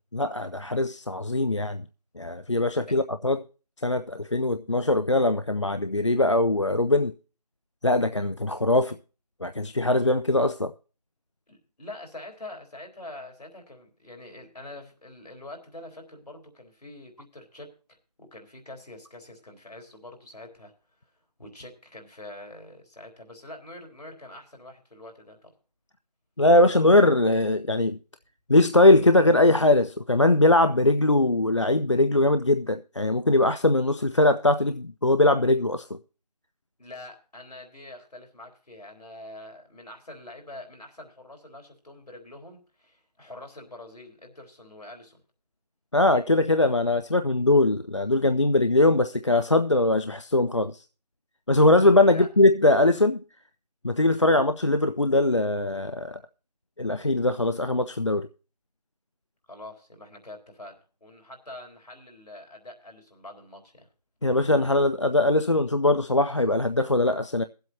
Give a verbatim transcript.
لا ده حارس عظيم يعني يعني في يا باشا في لقطات سنة ألفين واتناشر وكده لما كان مع ريبيري بقى وروبن. لا ده كان كان خرافي. ما كانش في حارس بيعمل كده اصلا. لأ ساعتها ساعتها ساعتها كان يعني ال أنا ف ال الوقت ده أنا فاكر برضه كان في بيتر تشيك وكان في كاسياس، كاسياس كان في عزه برضه ساعتها، وتشيك كان في ساعتها، بس لأ نوير نوير كان أحسن واحد في الوقت ده طبعًا. لا يا باشا نوير آه، يعني ليه ستايل كده غير اي حارس، وكمان بيلعب برجله، لعيب برجله جامد جدا يعني، ممكن يبقى احسن من نص الفرقه بتاعته دي وهو بيلعب برجله اصلا. لأ أنا دي أختلف معاك فيها، أنا من أحسن اللعيبة من أحسن الحراس اللي أنا شفتهم برجلهم حراس البرازيل إيدرسون وأليسون. اه كده كده، ما انا سيبك من دول، لا، دول جامدين برجليهم بس كصد ما بقاش بحسهم خالص. بس بمناسبة بقى انك جبت لأ سيرة اليسون، ما تيجي نتفرج على ماتش ليفربول ده ال- الاخير ده، خلاص اخر ماتش في الدوري. خلاص يبقى إحنا كده اتفقنا، وحتى نحلل أداء أليسون بعد الماتش يعني. يا باشا نحلل اداء اليسون ونشوف برضه صلاح هيبقى الهداف ولا لا السنه دي.